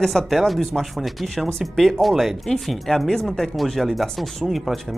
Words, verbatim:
Essa tela do smartphone aqui chama-se P O L E D. Enfim, é a mesma tecnologia ali da Samsung praticamente,